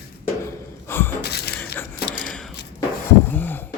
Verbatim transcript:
โอ้